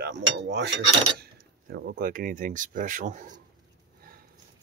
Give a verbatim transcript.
Got more washers. They don't look like anything special.